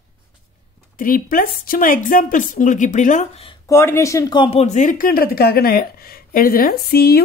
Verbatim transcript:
Three plus சும்மா examples உங்களுக்கு இப்படிலாம் கோஆர்டினேஷன் காம்பவுண்ட்ஸ் இருக்குன்றதுக்காக நான் எழுதுகிறேன். சியு